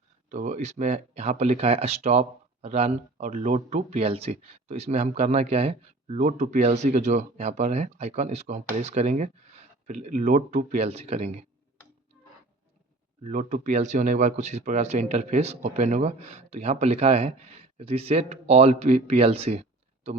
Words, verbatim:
तो इसमें यहाँ पर लिखा है स्टॉप, रन और लोड टू पीएलसी। तो इसमें हम करना क्या है, लोड टू पीएलसी का जो यहाँ पर है आइकॉन, इसको हम प्रेस करेंगे, फिर लोड टू पीएलसी करेंगे। लोड टू पीएलसी होने के बाद कुछ इस प्रकार से इंटरफेस ओपन होगा। तो यहाँ पर लिखा है रीसेट ऑल पीएलसी। तो